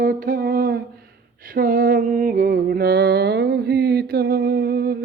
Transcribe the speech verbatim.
কথা সঙ্গ নাহি তার।